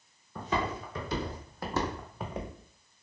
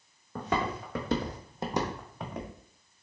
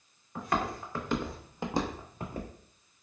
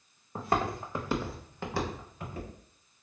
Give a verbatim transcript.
(no speech)